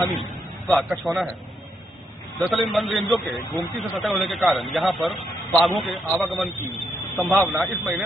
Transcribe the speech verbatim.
का कछौना है। दरअसल इन वन रेंजों के गोमती से सटे होने के कारण यहाँ पर बाघों के आवागमन की संभावना इस महीने